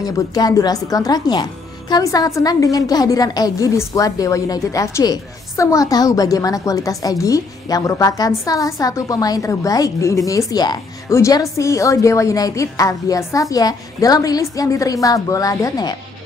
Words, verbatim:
menyebutkan durasi kontraknya. Kami sangat senang dengan kehadiran Egy di skuad Dewa United F C. Semua tahu bagaimana kualitas Egy yang merupakan salah satu pemain terbaik di Indonesia, ujar C E O Dewa United Ardian Satya dalam rilis yang diterima bola titik net.